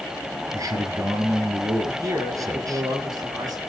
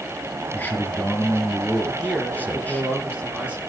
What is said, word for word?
You should have gone among the wolves, said she.